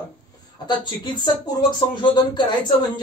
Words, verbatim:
आता चिकित्सक पूर्वक संशोधन करायचं म्हणजे